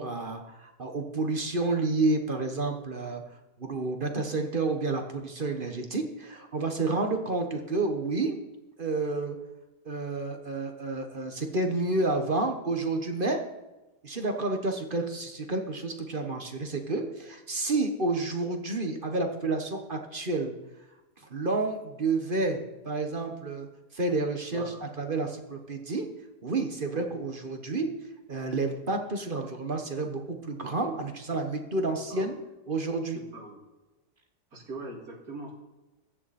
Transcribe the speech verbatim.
à- à- aux pollutions liées, par exemple, euh, au data center ou bien à la production énergétique, on va se rendre compte que oui, euh, euh, euh, euh, euh, c'était mieux avant qu'aujourd'hui, mais je suis d'accord avec toi sur quelque, sur quelque chose que tu as mentionné, c'est que si aujourd'hui, avec la population actuelle, l'on devait, par exemple, faire des recherches à travers l'encyclopédie, oui, c'est vrai qu'aujourd'hui, euh, l'impact sur l'environnement serait beaucoup plus grand en utilisant la méthode Ah, ancienne c'est aujourd'hui. ça, ouais. Parce que, ouais, exactement.